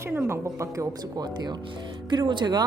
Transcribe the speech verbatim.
하시는 방법밖에 없을 것 같아요. 그리고 제가